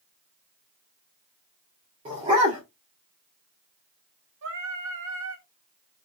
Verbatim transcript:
(no speech)